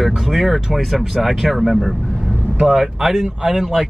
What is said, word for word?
They're clear or twenty-seven percent, I can't remember. But I didn't I didn't like